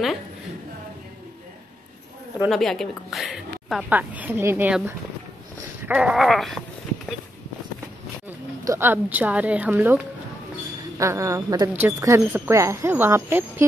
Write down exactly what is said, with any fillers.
ना रोना भी आगे मेरे को पापा लेने अब तो अब जा रहे हैं हम लोग मतलब जिस घर में सब कोई आया है वहाँ पे फिर